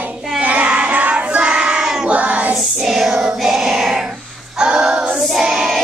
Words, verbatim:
that our flag was still there. Oh, say